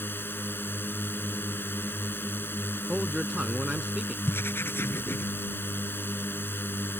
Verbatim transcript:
Hold your tongue when I'm speaking.